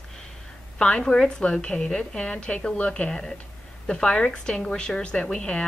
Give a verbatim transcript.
Find where it's located and take a look at it. The fire extinguishers that we have